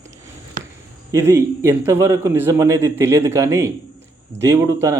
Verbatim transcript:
ఇది ఎంతవరకు నిజమనేది తెలియదు, కానీ దేవుడు తన